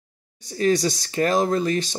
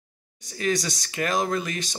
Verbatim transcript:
This is a scale release